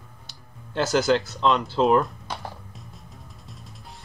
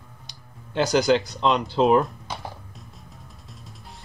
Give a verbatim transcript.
S S X on tour.